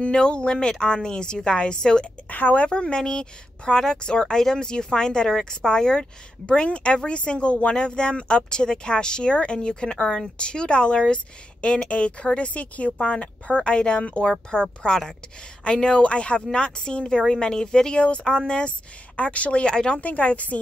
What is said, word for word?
no limit on these, you guys. So however many products or items you find that are expired, bring every single one of them up to the cashier and you can earn two dollars in a courtesy coupon per item or per product. I know I have not seen very many videos on this. Actually, I don't think I've seen